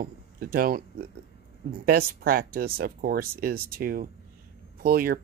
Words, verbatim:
don't, best practice, of course, is to pull your